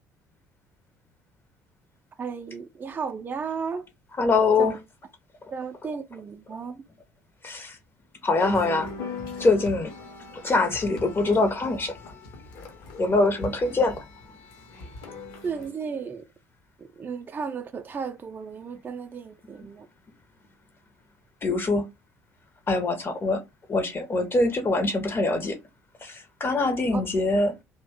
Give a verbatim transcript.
嗨，你好呀，Hello，想聊电影吗？好呀好呀，最近假期里都不知道看什么，有没有什么推荐的？最近嗯看的可太多了，因为站在电影节嘛。比如说，哎我操，我我去，我对这个完全不太了解。戛纳电影节